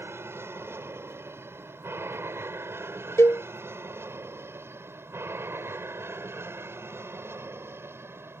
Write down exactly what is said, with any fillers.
(no speech)